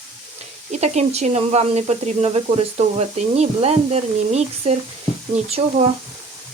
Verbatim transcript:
І таким чином вам не потрібно використовувати ні блендер, ні міксер, нічого